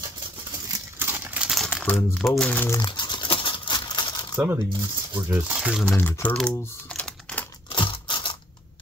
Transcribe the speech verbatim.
Friends Bowling. Some of these were just Here's a Ninja Turtles.